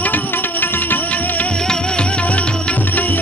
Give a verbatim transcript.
(no speech)